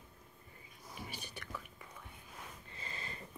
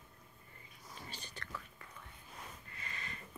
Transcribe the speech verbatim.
You're such a good boy.